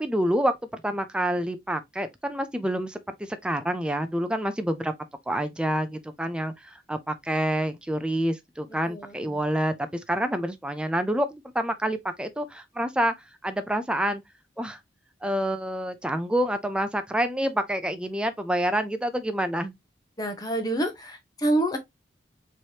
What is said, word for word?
Tapi dulu waktu pertama kali pakai itu kan masih belum seperti sekarang ya, dulu kan masih beberapa toko aja gitu kan yang, eee, pakai QRIS gitu kan, pakai Mhm. e-wallet, tapi sekarang kan hampir semuanya. Nah dulu waktu pertama kali pakai itu merasa ada perasaan, wah, eee, canggung atau merasa keren nih pakai kayak ginian pembayaran gitu atau gimana? Nah, kalau dulu canggung